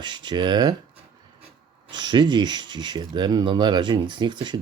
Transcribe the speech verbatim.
trzydzieści siedem. No na razie nic nie chce się